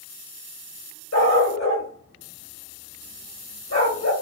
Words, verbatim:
(no speech)